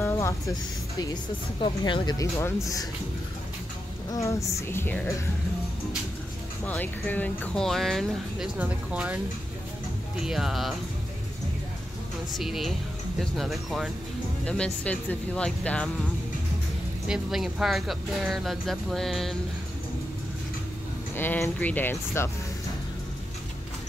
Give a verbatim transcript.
Uh, lots of these. Let's go over here and look at these ones. Uh, let's see here. Molly Crew and Korn. There's another Korn. The uh, the C D. There's another Korn. The Misfits, if you like them. They have Linkin Park up there. Led Zeppelin. And Green Day and stuff.